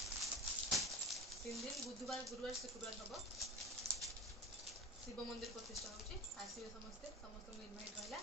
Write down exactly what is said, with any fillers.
तीन दिन बुधवार गुरुवार शुक्रवार हम शिव मंदिर प्रतिष्ठा होची आसीबे समस्ते समस्त इनवाइट रहला।